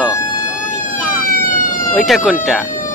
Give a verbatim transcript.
ওইটা কোনটা?